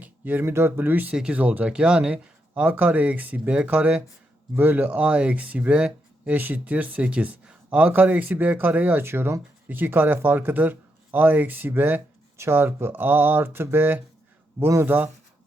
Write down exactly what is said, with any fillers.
yirmi dört bölü üç sekiz olacak. Yani a kare eksi b kare bölü a eksi b eşittir sekiz. A kare eksi b kareyi açıyorum. iki kare farkıdır. A eksi b çarpı a artı b. Bunu da